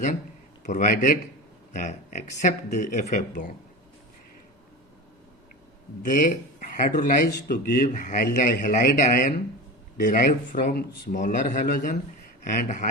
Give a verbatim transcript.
Then provided uh, except the F F bond, they hydrolyze to give halide ion derived from smaller halogen and